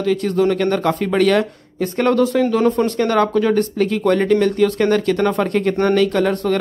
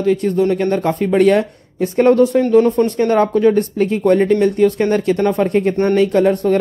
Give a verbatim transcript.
तो ये चीज दोनों के अंदर काफी बढ़िया है। इसके अलावा दोस्तों इन दोनों फोन्स के अंदर आपको जो डिस्प्ले की क्वालिटी मिलती है उसके अंदर कितना फर्क है कितना नहीं, कलर्स वगैरह